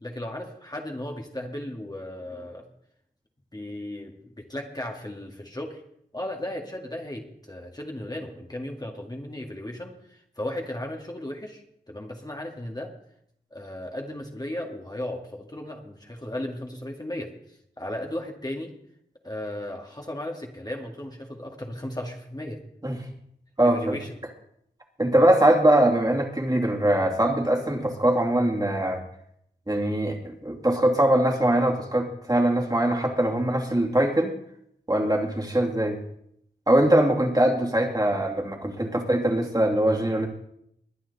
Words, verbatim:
لكن لو عارف حد ان هو بيستهبل و بي... بيتلكع في ال... في الشغل، اه لا ده هيتشد، ده هيت- هيتشد من ولانه. من كام يوم كانوا طالبين مني ايفالويشن، فواحد كان عامل شغل وحش تمام، بس انا عارف ان ده آه، قد المسؤوليه وهيقعد، فقلت لهم لا مش هياخد اقل من خمسة وسبعين في المية. على قد واحد تاني آه، حصل معاه نفس الكلام، قلت له مش هياخد اكتر من خمسة وعشرين في المية اه فهمت. ايفالويشن. انت بقى ساعات بقى بما انك تيم ليدر، ساعات بتقسم تاسكات عموما، آه، يعني تاسكات صعبة لناس معينة وتاسكات سهلة لناس معينة حتى لو هم نفس التايتل، ولا بتمشيها ازاي؟ او انت لما كنت قده ساعتها، لما كنت انت في تايتل لسه اللي هو جونيور.